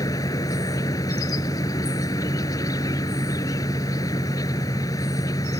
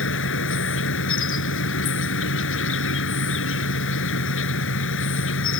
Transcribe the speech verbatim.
(no speech)